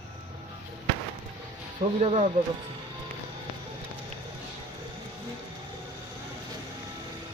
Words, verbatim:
ছবিটা দেখাচ্ছি।